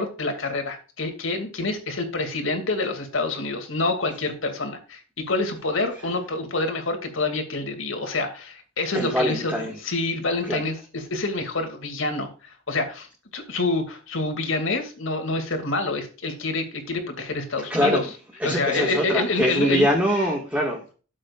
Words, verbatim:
de la carrera. ¿Quién, quién es? Es el presidente de los Estados Unidos, no cualquier persona. ¿Y cuál es su poder? Uno, un poder mejor que todavía que el de Dio. O sea, eso es el lo Valentine. que hizo. Sí, Valentine es, es, es el mejor villano. O sea, su, su villanés no, no es ser malo, es él quiere, él quiere proteger a Estados claro, Unidos. Claro, o sea, esa es otra, él, que él, es un él, villano, claro.